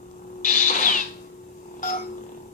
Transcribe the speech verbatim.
(no speech)